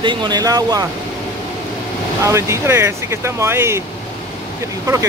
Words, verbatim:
Tengo en el agua a veintitrés, así que estamos ahí. Yo creo que